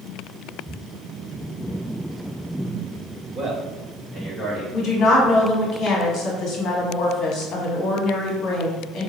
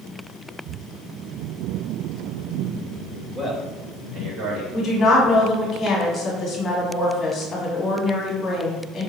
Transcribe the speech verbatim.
Well, and your guardian. We do not know the mechanics of this metamorphosis of an ordinary brain into